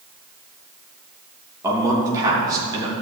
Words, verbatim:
A month passed, and